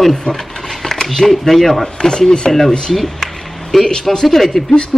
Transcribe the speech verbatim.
Une fois. J'ai d'ailleurs essayé celle-là aussi. Et je pensais qu'elle était plus